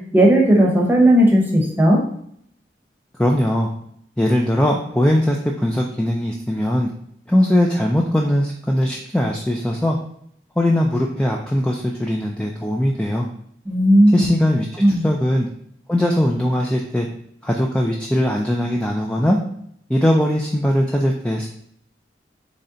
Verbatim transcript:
예를 들어서 설명해 줄 수 있어? 그럼요. 예를 들어 보행 자세 분석 기능이 있으면 평소에 잘못 걷는 습관을 쉽게 알 수 있어서 허리나 무릎에 아픈 것을 줄이는 데 도움이 돼요. 음, 실시간 위치 추적은 혼자서 운동하실 때 가족과 위치를 안전하게 나누거나 잃어버린 신발을 찾을 때